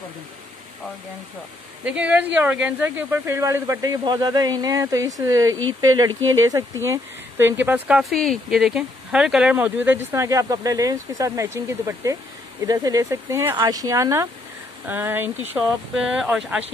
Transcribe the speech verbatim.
Organza. देखिए viewers, ये organza के ऊपर फ्रिल वाले दुपट्टे ये बहुत ज्यादा इन हैं, तो इस ईद पे लड़कियां ले सकती हैं। तो इनके पास काफी, ये देखें, हर कलर मौजूद है। जिस तरह के आप कपड़े लें उसके साथ मैचिंग के दुपट्टे इधर से ले सकते हैं। आशियाना इनकी शॉप और